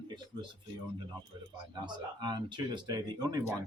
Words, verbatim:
exclusively owned and operated by NASA, and to this day the only one